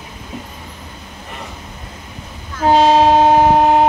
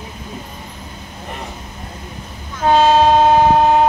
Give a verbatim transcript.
(no speech)